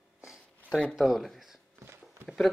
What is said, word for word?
treinta dólares. Espero